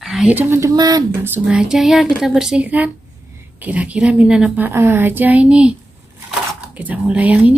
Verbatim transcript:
Ayo teman-teman, langsung aja ya kita bersihkan. Kira-kira mainan apa aja ini? Kita mulai yang ini.